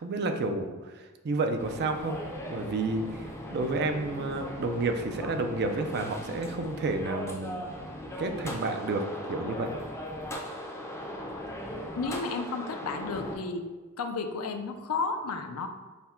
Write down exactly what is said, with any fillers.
Không biết là, kiểu, như vậy thì có sao không? Bởi vì đối với em, ơ, đồng nghiệp thì sẽ là đồng nghiệp ấy, và họ sẽ không thể nào kết thành bạn được, kiểu như vậy. Nếu mà em không kết bạn được thì công việc của em nó khó mà nó